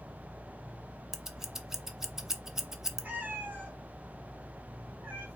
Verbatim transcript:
(no speech)